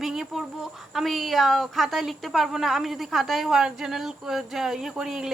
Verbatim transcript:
ভেঙে পড়বো, আমি খাতায় লিখতে পারবো না, আমি যদি খাতায় জেনারেল ইয়ে করি